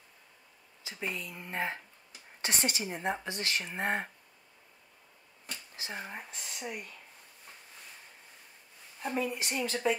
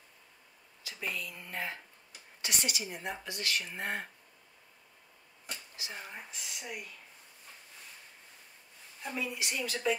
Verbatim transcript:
to being uh, to sitting in that position there. So let's see. I mean, it seems a big